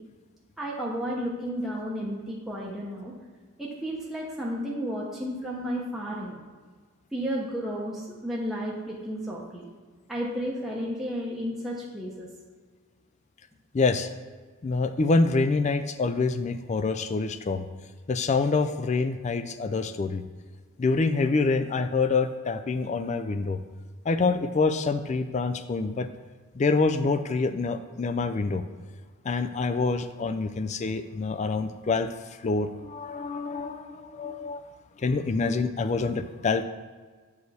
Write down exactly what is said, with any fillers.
I avoid looking down empty corridor now. It feels like something watching from my far end. Fear grows when light blinking softly. I pray silently in such places. Yes, no, even rainy nights always make horror stories strong. The sound of rain hides other story. During heavy rain, I heard a tapping on my window. I thought it was some tree branch moving, but there was no tree near, near my window, and I was on, you can say, no, around twelfth floor. Can you imagine? I was on the twelfth.